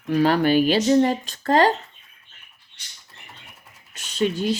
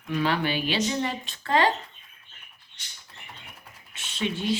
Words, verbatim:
Mamy jedyneczkę. trzydzieści